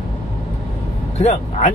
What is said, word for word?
그냥 안,